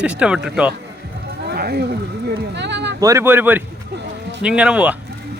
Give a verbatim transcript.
ഇഷ്ടപ്പെട്ടിട്ടോ പോരി പോരി പോരി ഇങ്ങനെ പോവാ.